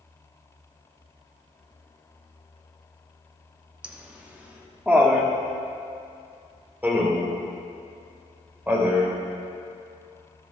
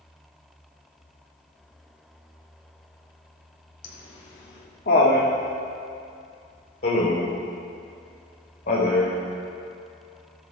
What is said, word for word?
Hi. Hello. Hi there.